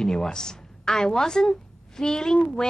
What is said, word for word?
Continuous. I wasn't feeling well.